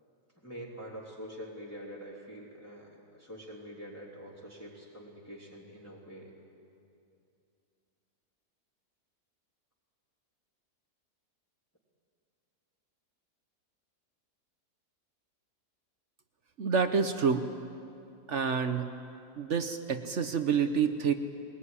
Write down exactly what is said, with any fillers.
main part of social media that I feel uh, social media that also shapes communication in a way. That is true. And this accessibility thing